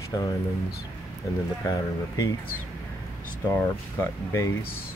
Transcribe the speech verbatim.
diamonds, and then the pattern repeats. Star cut base,